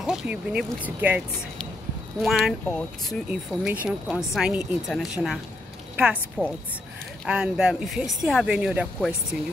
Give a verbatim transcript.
I hope you've been able to get one or two information concerning international passports. And um, if you still have any other question, you